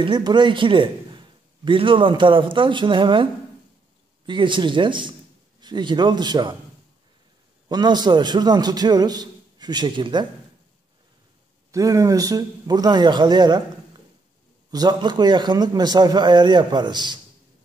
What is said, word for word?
birli, bura ikili. Birli olan taraftan şunu hemen bir geçireceğiz. Şu ikili oldu şu an. Ondan sonra şuradan tutuyoruz. Şu şekilde. Düğümümüzü buradan yakalayarak uzaklık ve yakınlık mesafe ayarı yaparız.